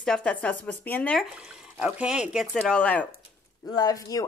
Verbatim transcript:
stuff that's not supposed to be in there. Okay, it gets it all out. Love you